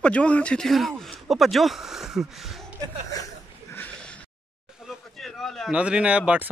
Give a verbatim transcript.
ਭੱਜੋ ਛੇਤੀ ਕਰੋ ਉਹ ਭੱਜੋ। नाज़रीन है बट